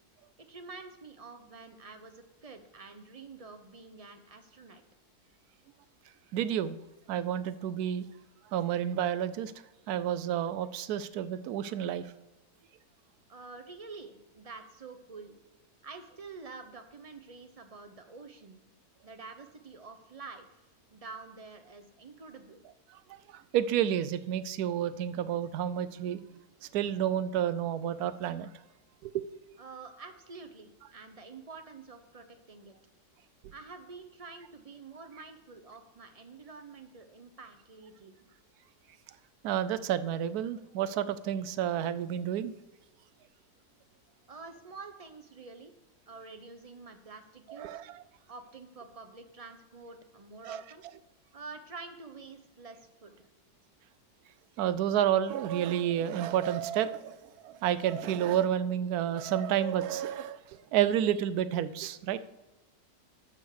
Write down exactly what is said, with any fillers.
It reminds me of when I was a kid and dreamed of being an astronaut. Did you? I wanted to be a marine biologist. I was uh, obsessed with ocean life. Uh, really, that's so cool. I still love documentaries about the ocean. The diversity of life down there is incredible. It really is. It makes you think about how much we still don't uh, know about our planet. Uh, absolutely, and the importance of protecting it. I have been trying to be more mindful of my environmental impact lately. Uh, that's admirable. What sort of things uh, have you been doing? Uh, small things really, uh, reducing my plastic use, opting for public transport uh, more often, uh, trying to waste less food. Uh, those are all really uh, important step. I can feel overwhelming uh, sometime, but every little bit helps, right?